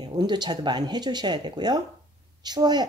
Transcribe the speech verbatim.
온도차도 많이 해주셔야 되고요. 추워야,